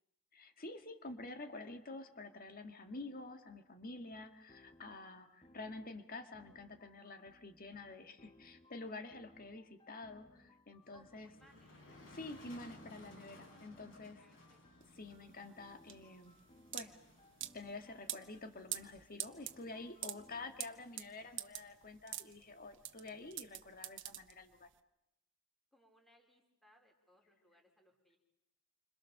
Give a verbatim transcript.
Sí, sí, compré recuerditos para traerle a mis amigos, a mi familia, a realmente mi casa, me encanta tener la refri llena de de lugares a los que he visitado. O como Entonces, imanes. sí, imanes para la nevera. Entonces, sí, me encanta, eh, pues, tener ese recuerdito, por lo menos decir: "Oh, estuve ahí", o cada que abra mi nevera me voy a dar cuenta y dije: "Oh, estuve ahí", y recordar de esa manera el lugar. Como una lista de todos los lugares a los que